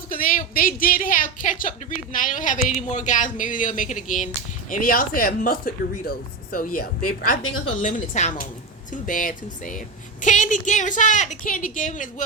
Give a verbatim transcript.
Because they, they did have ketchup Doritos. Now they don't have it anymore, guys. Maybe they'll make it again. And they also have mustard Doritos. So, yeah. They, I think it's for limited time only. Too bad. Too sad. Candy Gamer. Shout out to Candy Gamer as well.